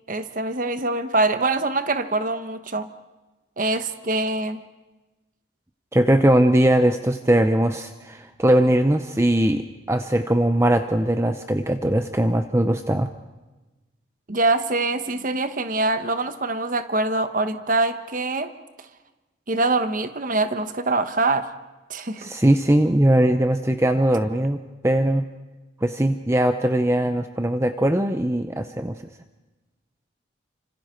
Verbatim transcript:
Este, a mí se me hizo muy padre. Bueno, es una que recuerdo mucho. Este, Yo creo que un día de estos deberíamos reunirnos y hacer como un maratón de las caricaturas que más nos gustaban. ya sé, sí sería genial. Luego nos ponemos de acuerdo. Ahorita hay que ir a dormir porque mañana tenemos que trabajar. Sí, sí, yo ahorita ya me estoy quedando dormido, pero pues sí, ya otro día nos ponemos de acuerdo y hacemos eso.